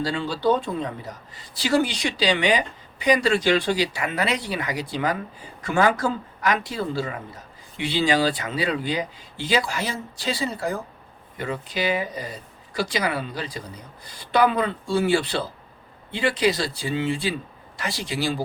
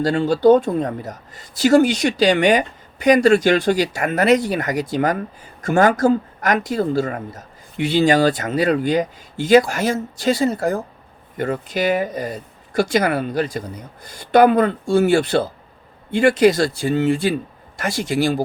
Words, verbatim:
만드는 것도 중요합니다. 지금 이슈 때문에 팬들의 결속이 단단해지긴 하겠지만 그만큼 안티도 늘어납니다. 유진양의 장래를 위해 이게 과연 최선일까요? 이렇게 에, 걱정하는 걸 적었네요. 또 한 분은 의미 없어. 이렇게 해서 전유진 다시 경영복